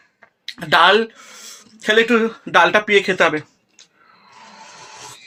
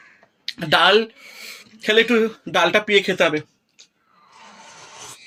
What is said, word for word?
ডাল খেলে একটু ডালটা পিয়ে খেতে হবে।